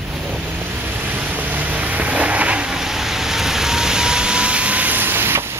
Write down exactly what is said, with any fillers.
(no speech)